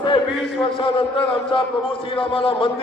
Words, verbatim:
वीस वर्षानंतर आमचा प्रभू श्रीरामाला मंदिर